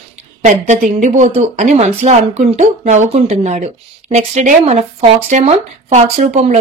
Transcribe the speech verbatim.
పెద్ద తిండిపోతు అని మనసులో అనుకుంటూ నవ్వుకుంటున్నాడు. నెక్స్ట్ డే మన ఫాక్స్ డెమాన్ ఫాక్స్ రూపంలో